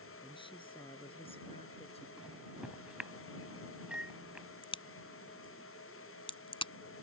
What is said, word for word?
and she saw that his faculty